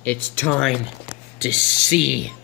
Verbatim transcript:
It's time to see